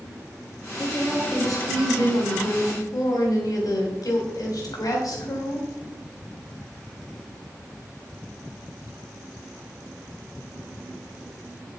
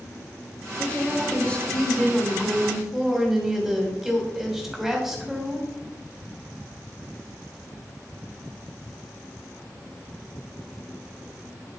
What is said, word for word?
But you know, you just squeeze in on the home floor and then near the gilt-edged grass curl.